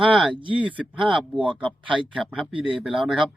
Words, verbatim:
ห้า ยี่สิบห้าบวกกับไทยแคปแฮปปี้เดย์ไปแล้วนะครับ